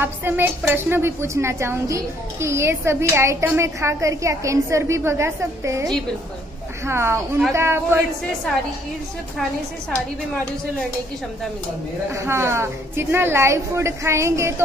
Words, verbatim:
आपसे मैं एक प्रश्न भी पूछना चाहूंगी कि ये सभी आइटम खाकर क्या कैंसर भी भगा सकते हैं? जी बिल्कुल। हाँ, उनका पर इनसे सारी इस खाने से सारी बीमारियों से लड़ने की क्षमता मिलेगी। हाँ, जितना लाइव फूड खाएंगे तो